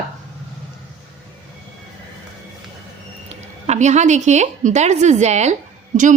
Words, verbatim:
अब यहाँ देखिए दर्ज झैल